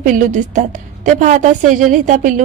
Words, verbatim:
पिल्लू दिसतात ते पाहता सेजल ही त्या पिल्लू